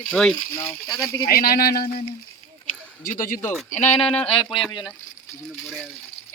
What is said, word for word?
ওই টাকার দিকে এই না না না না জুতো জুতো না না না এই পড়ে যাবে না জুতো পড়ে যাবে